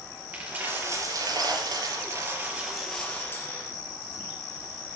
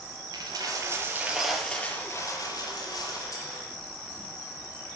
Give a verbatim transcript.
(no speech)